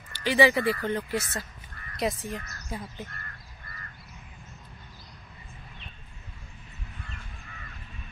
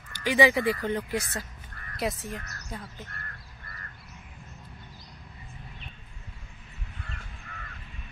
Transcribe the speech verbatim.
इधर का देखो लोकेशन कैसी है यहाँ पे।